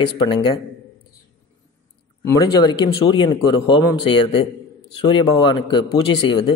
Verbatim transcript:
Practice பண்ணுங்கள். முடிஞ்ச வரைக்கும் சூரியனுக்கு ஒரு ஹோமம் செய்கிறது, சூரிய பகவானுக்கு பூஜை செய்வது